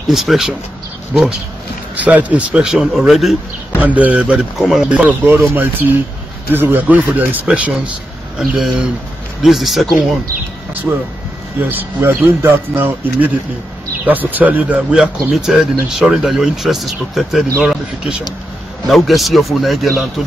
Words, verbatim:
inspection, but site inspection already, and uh, by the command of God Almighty, this we are going for their inspections, and uh, this is the second one as well. Yes, we are doing that now immediately. That's to tell you that we are committed in ensuring that your interest is protected in all ramifications. Now get see your phone, I get land to